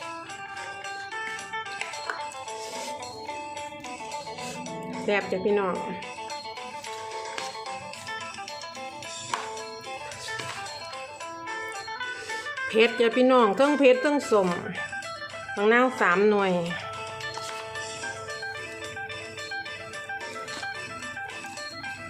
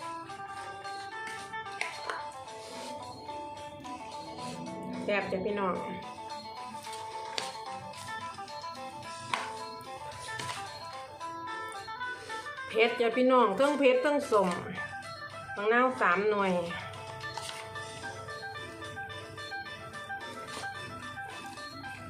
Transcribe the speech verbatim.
แซ่บจ้ะพี่น้องเผ็ดจ้ะพี่น้องทั้งเผ็ดทั้งสมของนางสามหน่วย